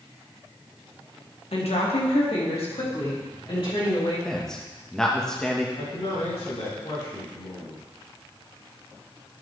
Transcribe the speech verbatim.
and dropping her fingers quickly and turning away. Hence, notwithstanding I could not answer that question for the moment.